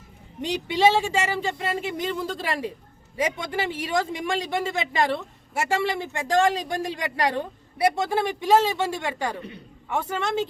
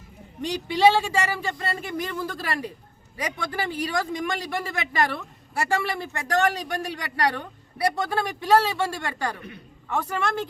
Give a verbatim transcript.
మీ పిల్లలకి ధైర్యం చెప్పడానికి మీరు ముందుకు రండి. రేపు పొద్దున ఈ రోజు మిమ్మల్ని ఇబ్బంది పెట్టినారు, గతంలో మీ పెద్దవాళ్ళని ఇబ్బందులు పెట్టినారు, రేపు పొద్దున మీ పిల్లల్ని ఇబ్బంది పెడతారు. అవసరమా మీకు?